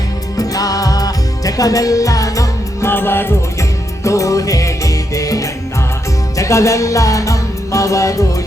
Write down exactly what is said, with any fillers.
ಜಗವೆಲ್ಲ ನಮ್ಮವರು ಎಂದು ಹೇಳಿದೆ ಅಣ್ಣ, ಜಗವೆಲ್ಲ ನಮ್ಮವರು